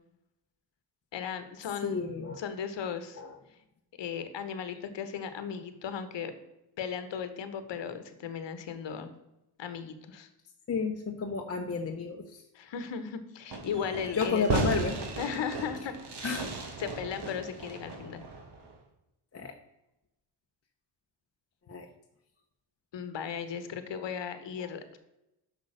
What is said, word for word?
Eran, son, Sí, son de esos eh, animalitos que hacen amiguitos, aunque pelean todo el tiempo, pero se terminan siendo amiguitos. sí, son como a mi enemigos. Igual el, Yo con el Emanuel, ¿ves? se pelean, pero se quieren al final. Eh, eh, Mm, Vaya, Jess, creo que voy a ir